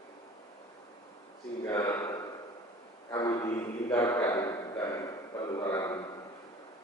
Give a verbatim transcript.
sehingga kami dihindarkan dari penularan